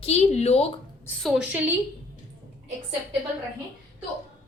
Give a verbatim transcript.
कि लोग socially acceptable रहें, तो